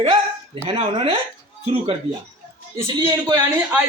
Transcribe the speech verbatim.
है ना उन्होंने शुरू कर दिया, इसलिए इनको यानी